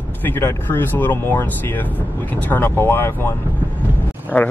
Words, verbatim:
Figured I'd cruise a little more and see if we can turn up a live one.